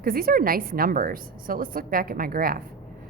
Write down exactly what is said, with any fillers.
because these are nice numbers. So let's look back at my graph.